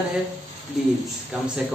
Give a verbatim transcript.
है please come से कम